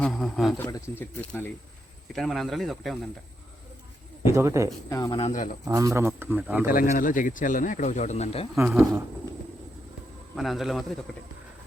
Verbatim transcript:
దాంతోపాటు వచ్చిన చెట్టు విత్తనాలు ఇక్కడ మన ఆంధ్రాలో ఇది ఒకటే ఉందంట. ఇదొకటే మన ఆంధ్రాలో, ఆంధ్ర మొత్తం మీద. తెలంగాణలో జగిత్యాలలోనే ఇక్కడ ఒక చోటు ఉందంట, మన ఆంధ్రాలో మాత్రం ఇది ఒకటే.